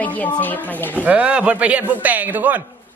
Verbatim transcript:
ไปเฮียนเซฟมาอย่างนี้เออเพิ่นไปเฮียนปลูกแต่งทุกคน